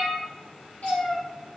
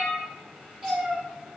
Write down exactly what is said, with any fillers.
(no speech)